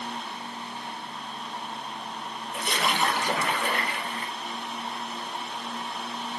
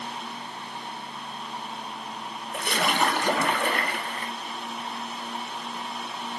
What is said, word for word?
(no speech)